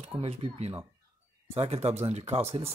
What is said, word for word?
Tô com medo de pepino, ó. Será que ele tá precisando de calça? Ele